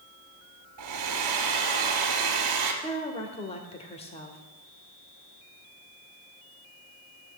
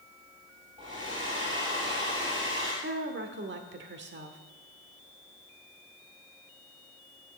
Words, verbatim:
Cora recollected herself.